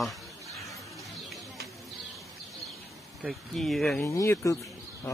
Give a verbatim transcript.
Какие они тут